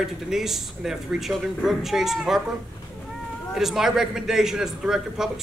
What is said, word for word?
To Denise, and they have three children, Brooke, Chase, and Harper. It is my recommendation as the Director of Public